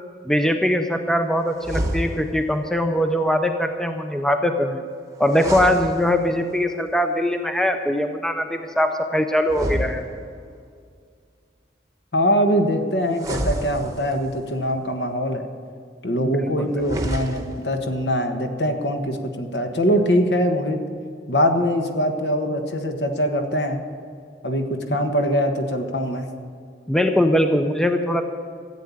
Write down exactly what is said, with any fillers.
BJP की सरकार बहुत अच्छी लगती है, क्योंकि कम से कम वो जो वादे करते हैं वो निभाते तो हैं। और देखो आज जो है बीजेपी की सरकार दिल्ली में है, तो यमुना नदी भी साफ सफाई चालू हो गई रहे। हाँ, अभी देखते हैं कैसा क्या होता है। अभी तो चुनाव का माहौल है, लोगों को बिल्कुल ही तो बिल्कुल। अपना नेता चुनना है। देखते हैं कौन किसको चुनता है। चलो ठीक है मोहित, बाद में इस बात पे और अच्छे से चर्चा करते हैं। अभी कुछ काम पड़ गया है तो चलता हूँ मैं। बिल्कुल बिल्कुल, मुझे भी थोड़ा